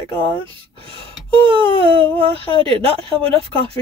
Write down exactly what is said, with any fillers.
my gosh. Oh, I did not have enough coffee.